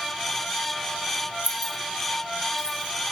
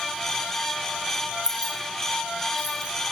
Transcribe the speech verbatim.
(no speech)